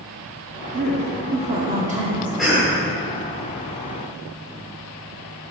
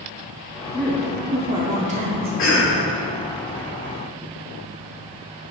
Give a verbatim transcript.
for more times.